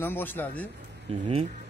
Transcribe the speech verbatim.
Bundan boshladik. Mhm.